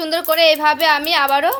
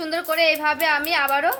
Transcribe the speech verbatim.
সুন্দর করে এভাবে আমি আবারও